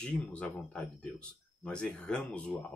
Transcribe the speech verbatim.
agimos à vontade de Deus. Nós erramos o alvo.